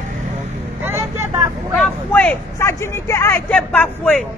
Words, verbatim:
Elle a été bafouée. Sa dignité a été bafouée.